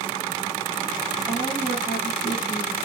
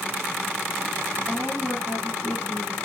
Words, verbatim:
Oh, my God,